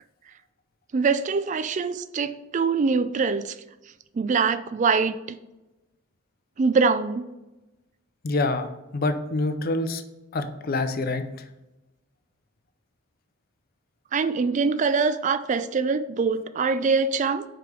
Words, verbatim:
Western fashion stick to neutrals, black, white, brown. Yeah, but neutrals are classy, right? And Indian colors are festival, both are their charm.